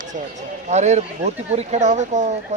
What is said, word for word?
আচ্ছা আচ্ছা। আর এর ভর্তি পরীক্ষাটা হবে